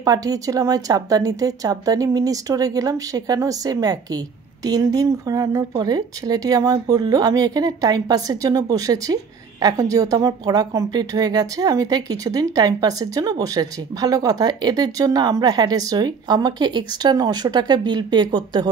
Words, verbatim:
পাঠিয়েছিল আমায় চাপদানিতে। চাপদানি মিনি স্টোরে গেলাম, সেখানেও সেম একই। তিন দিন ঘোরানোর পরে ছেলেটি আমায় বলল আমি এখানে টাইম পাসের জন্য বসেছি, এখন যেহেতু আমার পড়া কমপ্লিট হয়ে গেছে আমি তাই কিছুদিন টাইম পাসের জন্য বসেছি। ভালো কথা, এদের জন্য আমরা হ্যারেস হই। আমাকে এক্সট্রা নশো টাকা বিল পে করতে হলো।